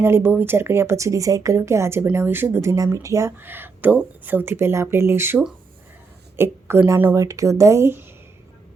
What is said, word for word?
Finally બહુ વિચાર કર્યા પછી ડિસાઈડ કર્યું કે આજે બનાવીશું દૂધીના મીઠિયા. તો સૌથી પહેલાં આપણે લઈશું એક નાનો વાટક્યો દહીં,